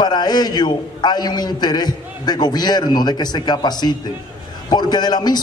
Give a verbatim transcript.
Para ello hay un interés de gobierno de que se capaciten, porque de la misma